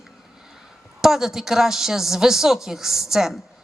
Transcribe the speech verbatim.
падати краще з високих сцен.